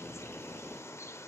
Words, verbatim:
(no speech)